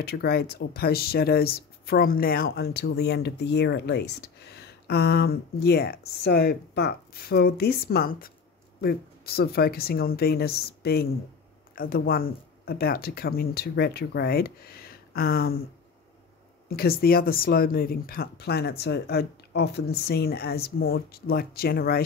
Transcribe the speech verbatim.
retrogrades or post shadows from now until the end of the year at least. Um, yeah, so, but for this month, we're sort of focusing on Venus being the one about to come into retrograde, um, because the other slow-moving planets are, are often seen as more like generational